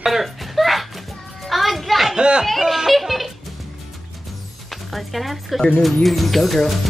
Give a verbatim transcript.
Oh my god, you're Oh, it's gotta have a squish. Your new you, you go girl.